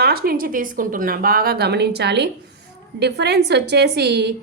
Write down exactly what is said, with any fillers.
Last నుంచి తీసుకుంటున్నా, బాగా గమనించాలి. డిఫరెన్స్ వచ్చేసి